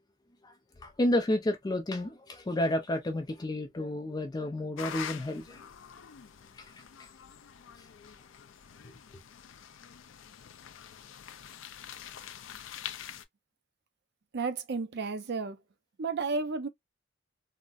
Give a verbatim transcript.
In the future, clothing would adapt automatically to weather, mood, or even health. That's impressive. But I would